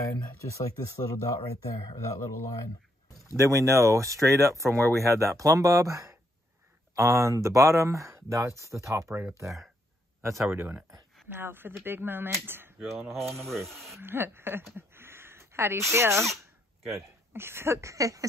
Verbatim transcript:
just like this little dot right there, or that little line. Then we know straight up from where we had that plumb bob on the bottom, that's the top right up there. That's how we're doing it. Now for the big moment. Drilling a hole in the roof. How do you feel? Good. I feel good.